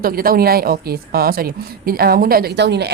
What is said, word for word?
untuk kita tahu nilai okey uh, sorry uh, mudah untuk kita tahu nilai